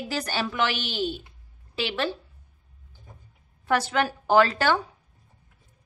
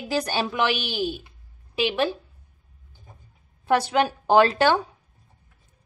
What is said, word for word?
this employee table. First one alter,